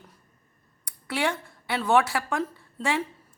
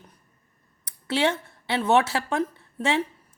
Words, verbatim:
Clear? And what happened then?